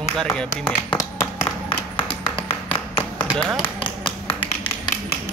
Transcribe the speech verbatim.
bongkar ya Bim ya. Udah.